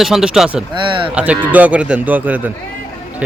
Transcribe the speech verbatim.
সন্তুষ্ট আছেন? আচ্ছা, একটু দোয়া করে দেন, দোয়া করে দেন।